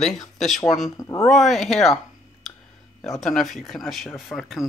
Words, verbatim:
This one right here. I don't know if you can actually, if I can